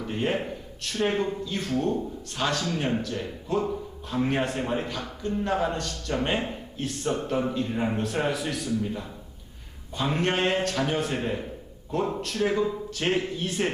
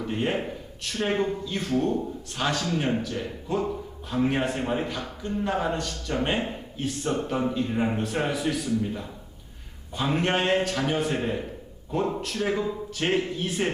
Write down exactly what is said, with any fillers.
뒤에 출애굽 이후 사십 년째 곧 광야 생활이 다 끝나가는 시점에 있었던 일이라는 것을 알 수 있습니다. 광야의 자녀 세대 곧 출애굽 제이 세대